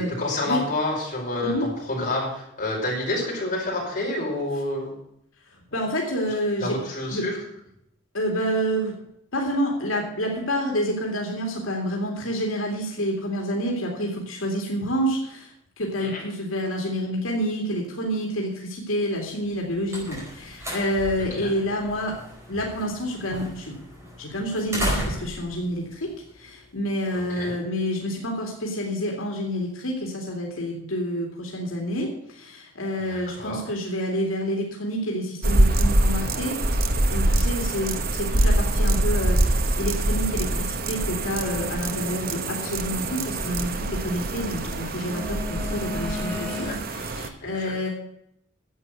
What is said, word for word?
te concernant Et toi sur, heu, ton mmh programme, heu, tu as une idée de ce que tu voudrais faire après ou Bah, en fait, heu, la route j'ai toujours je suivre? heu, bah, pas vraiment. La la plupart des écoles d'ingénieurs sont quand même vraiment très généralistes les premières années, puis après il faut que tu choisisses une branche, que tu ailles plus vers l'ingénierie mécanique, l'électronique, l'électricité, la chimie, la biologie, bon. Heu et OK. là, moi, là, pour l'instant, je suis quand même je suis j'ai quand même choisi une branche parce que je suis en génie électrique, mais OK. heu, mais je me suis pas encore spécialisée en génie électrique et ça, ça va être les deux prochaines années. Heu, je pense D'accord. que je vais aller vers l'électronique et les systèmes électroniques embarqués. Donc tu sais, c'est c'est toute la partie un peu, heu, électronique, électricité que tu as, heu, à l'intérieur de absolument tout parce que maintenant tout est connecté, donc ton congélateur, ton four est branché en Bluetooth. Mmh. OK. Heu